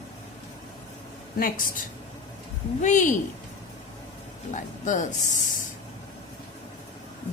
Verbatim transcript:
Next, V, like this.